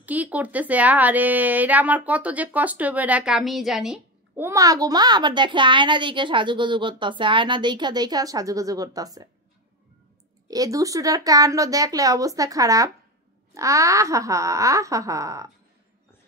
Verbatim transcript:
কি করতেছে? আরে এটা আমার কত যে কষ্ট হবে এটা আমি জানি। উমা গোমা আবার দেখে আয়না দেখে সাজুগুজু করতেছে, আয়না দেখা দেখা সাজুগুজু করতেছে। এই দুষ্টুটার কাণ্ড দেখলে অবস্থা খারাপ। আহা হা আহা হা।